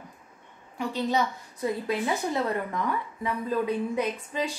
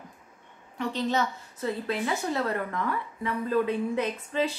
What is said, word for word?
ஓகேங்களா? ஸோ இப்போ என்ன சொல்ல வரோம்னா, நம்மளோட இந்த எக்ஸ்பிரஷன்